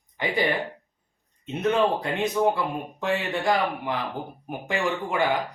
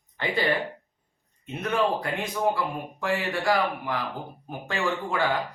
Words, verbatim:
అయితే ఇందులో కనీసం ఒక ముప్పై ఐదుగా ముప్పై వరకు కూడా